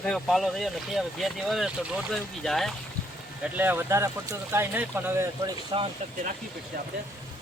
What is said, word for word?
પાલો થયો નથી. હવે બે દિવસ તો દોઢ વાગે ઉગી જાય એટલે વધારે પડતું તો કાંઈ નહીં, પણ હવે થોડીક સહન શક્તિ રાખવી પડશે આપણે.